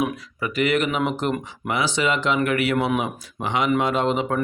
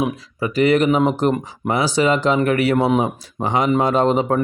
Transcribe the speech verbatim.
പ്രത്യേകം നമുക്ക് മനസ്സിലാക്കാൻ കഴിയുമെന്ന് മഹാന്മാരാവുന്ന പണ്ഡിതന്മാർ